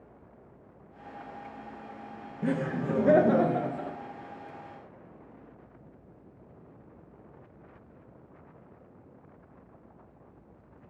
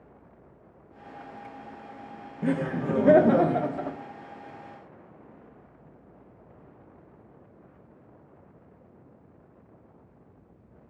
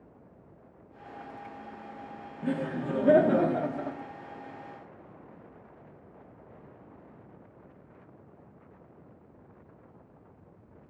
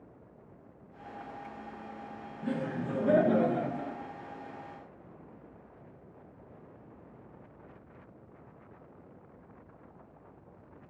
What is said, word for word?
(no speech)